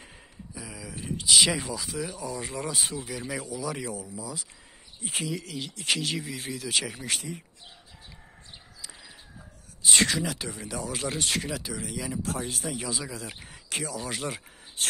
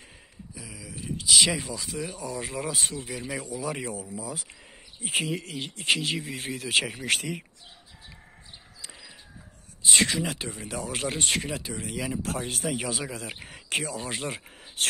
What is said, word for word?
çiçək vaxtı ağaclara su vermək olar ya olmaz. İkinci, ikinci bir video çəkmişdik. Sükunət dövründə, ağacların sükunət dövründə, yəni payızdan yaza qədər ki, ağaclar